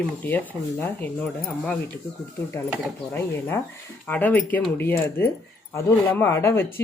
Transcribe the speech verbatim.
முட்டையை ஃபுல்லாக என்னோட அம்மா வீட்டுக்கு கொடுத்து விட்டு அனுப்பிட போகிறேன். ஏன்னா அடை வைக்க முடியாது, அதுவும் இல்லாமல் அடை வச்சு